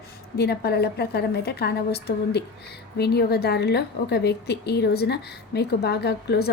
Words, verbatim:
దినఫలాల ప్రకారం అయితే కానవస్తూ ఉంది. వినియోగదారుల్లో ఒక వ్యక్తి ఈ రోజున మీకు బాగా క్లోజ్